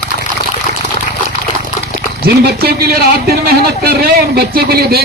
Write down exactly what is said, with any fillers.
जिन बच्चों के लिए रात दिन मेहनत कर रहे हो उन बच्चों के लिए